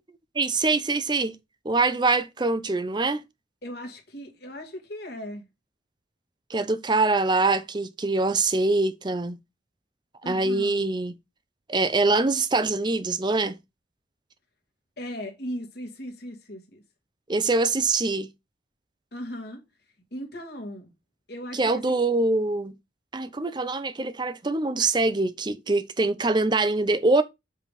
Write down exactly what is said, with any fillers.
Sei, sei, sei, sei. Wild Wild Country, não é? Eu acho que, eu acho que é. Que é do cara lá que criou a seita. Uhum. Aí. É, é lá nos Estados Unidos, não é? É, isso, isso, isso, isso, isso, isso. Esse eu assisti. Aham. Então, eu Que acho é que o esse. do. Ai, como é que é o nome? Aquele cara que todo mundo segue, que, que, que tem calendarinho de.